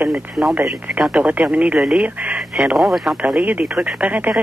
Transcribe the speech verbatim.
Elle me dit non, ben, je dis, quand tu auras terminé de le lire, tiendrons, on va s'en parler, il y a des trucs super intéressants.